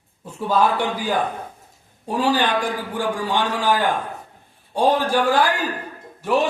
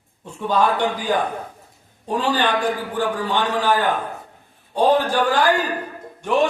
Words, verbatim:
उसको बाहर कर दिया। उन्होंने आकर के पूरा ब्रह्मांड बनाया और जबराइल जो